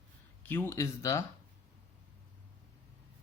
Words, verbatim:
Q is the